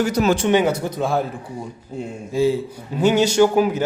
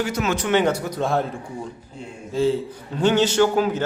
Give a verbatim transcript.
gituma ucumenga tuko turahari rukundo eh nk'inyisho yo kumbwira